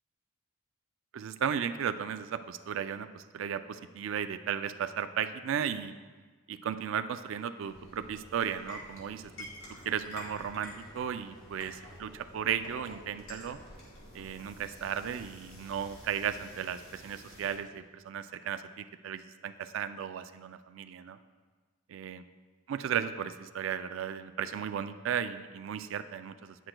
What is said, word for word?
Pues está muy bien que lo tomes de esa postura, ya una postura ya positiva y de tal vez pasar página y y continuar construyendo tu tu propia historia, ¿no? Como dices, tú tú quieres un amor romántico y, pues, lucha por ello, inténtalo, eh, nunca es tarde y no caigas ante las presiones sociales de personas cercanas a ti que tal vez se están casando o haciendo una familia, ¿no? Eh, muchas gracias por esta historia, de verdad, me pareció muy bonita y y muy cierta en muchos aspectos.